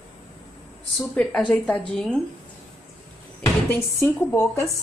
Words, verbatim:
super ajeitadinho. Ele tem cinco bocas.